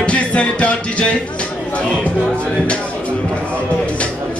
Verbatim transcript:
Please send it down, D J.